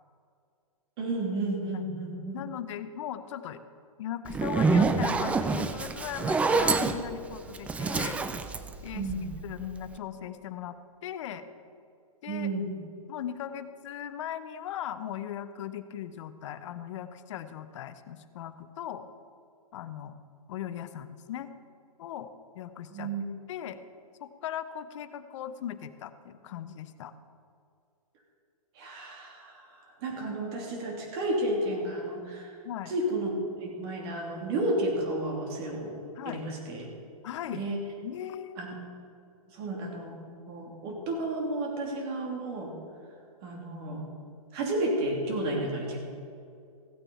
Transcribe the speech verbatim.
うんうんうんうんうん。なので、もうちょっと予約障害が出たりとかして、それぐらいもうオリジナルリポートできて、で、スケジュールみんな調整してもらって、うで、ん。もうにかげつまえにはもう予約できる状態、あの予約しちゃう状態の宿泊と、あの、お料理屋さんですね、を予約しちゃっうん。て、そこからこう計画を詰めていったっていう感じでした。いやー、なんかあの、私実は近い経験が、あの、はい。ついこの前で、あの、両家顔合わせをやりはい。まして、はい。で、ねあの、そうなんだ、あの、こう夫側も私側も、あの、初めて兄弟の中で結